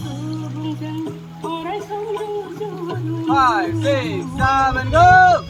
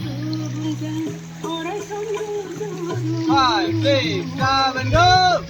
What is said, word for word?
Five, six, seven, go!